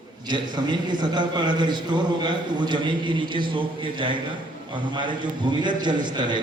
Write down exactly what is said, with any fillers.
जमीन की सतह पर अगर स्टोर होगा तो वो जमीन के नीचे सोख के जाएगा और हमारे जो भूमिगत जल स्तर है